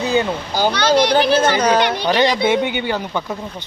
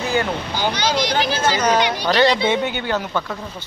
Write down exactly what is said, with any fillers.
अरे बेबी की भी पक्का